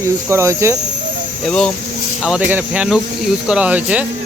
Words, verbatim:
Use করা হয়েছে এবং আমাদের এখানে ফ্যান হুক ইউজ করা হয়েছে।